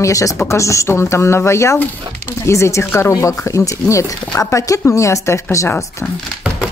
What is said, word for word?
Я сейчас покажу, что он там наваял из этих коробок. Нет, а пакет мне оставь, пожалуйста.